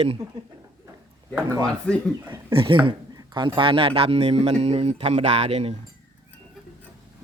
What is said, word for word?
แกนขอนซิ่งขอนฟ้าหน้าดำนี่มันธรรมดาเด้นี่